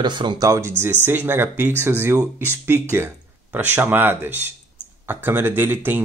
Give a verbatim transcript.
câmera frontal de dezesseis megapixels e o speaker para chamadas. A câmera dele tem